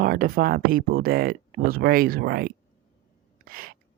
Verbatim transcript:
hard to find people that was raised right.